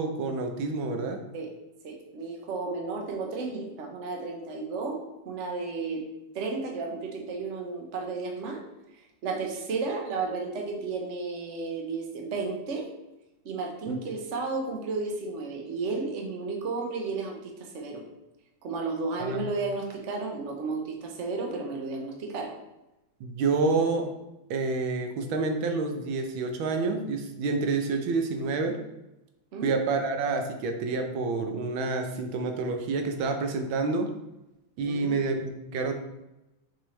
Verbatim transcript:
con autismo, ¿verdad? Sí, sí. Mi hijo menor, tengo tres hijas, una de treinta y dos, una de treinta, que va a cumplir treinta y uno en un par de días más. La tercera, la Barbarita, que tiene veinte, y Martín, que el sábado cumplió diecinueve. Y él es mi único hombre y él es autista severo. Como a los dos años me lo diagnosticaron, no como autista severo, pero me lo diagnosticaron. Yo, eh, justamente a los dieciocho años, entre dieciocho y diecinueve, fui a parar a psiquiatría por una sintomatología que estaba presentando y me diagnosticaron